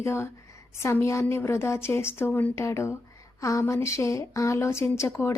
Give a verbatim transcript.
సమయాన్ని వృధా చేస్తూ ఉంటాడో ఆ మనిషే ఆలోచించకూడదు.